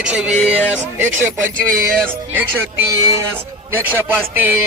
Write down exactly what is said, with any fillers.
एकशे वीस, एकशे पंचवीस, एकशे तीस, एकशे पस्तीस.